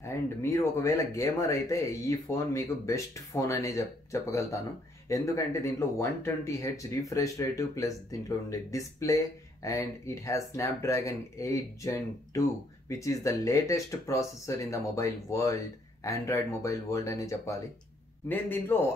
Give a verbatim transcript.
And మీరు ఒకవేళ gamer అయితే ఈ ఫోన్ మీకు బెస్ట్ ఫోన్ అనే చెప్ చెప్పగలుగుతాను ఎందుకంటే దీంట్లో one twenty hertz refresh rate plus దీంట్లో ఉండే display and it has Snapdragon eight gen two which is the latest processor in the mobile world Android mobile world అనే చెప్పాలి. నేను దీంట్లో